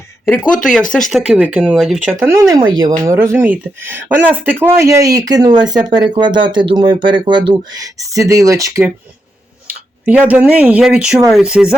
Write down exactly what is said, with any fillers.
Рікоту я все ж таки викинула, дівчата. Ну, не моє воно, розумієте? Вона стекла, я її кинулася перекладати, думаю, перекладу з цідилочки. Я до неї, я відчуваю цей запах.